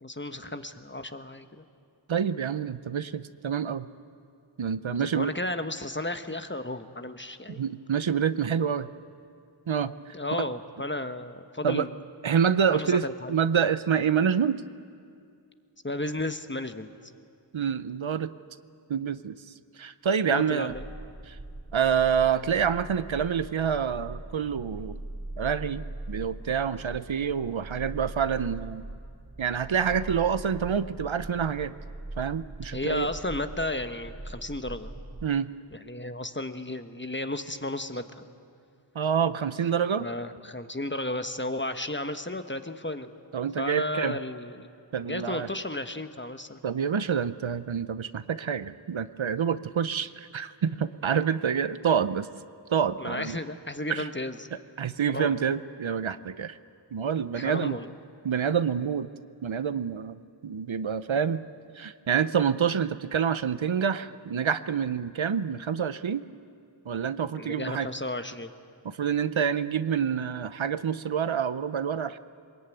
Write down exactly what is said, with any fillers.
مثلا مثلا خمسة عشرة حاجة كده. طيب يا عم انت ماشي في التمام قوي. انت ماشي هو أنا ب... كده، أنا بص، أصل أنا آخري آخر أراهم، أنا مش يعني. ماشي بريتم حلو قوي. اه. أه فأنا طب فاضل هي المادة عشر قلت لي ساعات اس- امتحان. مادة اسمها ايه، مانجمنت؟ اسمها بيزنس مانجمنت. امم إدارة البيزنس. طيب يا عم، إدارة الأعمال. آه، هتلاقي عامة الكلام اللي فيها كله رغي وبتاع ومش عارف ايه وحاجات بقى فعلا. يعني هتلاقي حاجات اللي هو اصلا انت ممكن تبقى عارف منها حاجات، فاهم؟ مش هي هتلاقي. أصلا مادة يعني بخمسين درجة. امم. يعني هي أصلا دي, دي اللي هي نص، اسمها نص مادة. اه ب خمسين درجة. خمسين درجة، بس هو عشرين عمل سنة و30 فاينل. طب انت جايب فأنا كام ال... في جاي ال... تمنتاشر من عشرين في عمل سنة. طب يا باشا، ده انت ده انت مش محتاج حاجة، ده انت يا دوبك تخش. عارف انت جاي... تقعد بس تقعد ما أنا عايز تعالى. عايز أجيب امتياز. عايز تجيب فيها حرام. امتياز يا بجحتك يا اخي. ما هو البني حرام ادم، والله. بني ادم نمرود، بني ادم آه، بيبقى فاهم. يعني انت تمنتاشر، انت بتتكلم عشان تنجح، نجحت من كام، من خمسة وعشرين؟ ولا انت المفروض تجيب نجاح من بحاجة؟ خمسة وعشرين. المفروض ان انت يعني تجيب من آه، حاجة في نص الورقة او ربع الورقة.